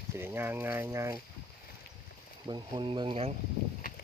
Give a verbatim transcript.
สิได้ย่างง่ายย่างเบิ่งหุ่นเบิ่งหยัง